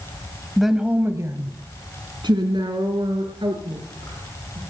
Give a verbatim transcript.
then home again to the narrower outlook